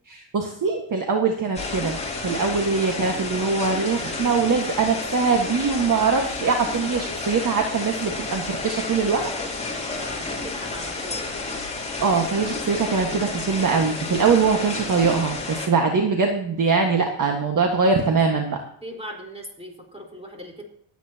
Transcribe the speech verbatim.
بُصّي، في الأول كانت كده، في الأول هي كانت اللي هو رخمة ولازقة نفسها بيه وما أعرفش إيه، عارفة هي شخصيتها عارفة الناس اللي بتبقى مفرفشة طول الوقت؟ آه، فهي شخصيتها كانت كده في الفيلم أوي، في الأول هو ما كانش طايقها، بس بعدين بجد يعني لأ، الموضوع اتغيّر تمامًا بقى. في بعض الناس بيفكّروا في الواحدة اللي كانت